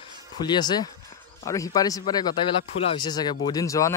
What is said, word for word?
ফুলি আছে আৰু হিপাৰে সিপাৰে গটাইবিলাক ফুলা হৈছে চাগে বহুত দিন যোৱা নাই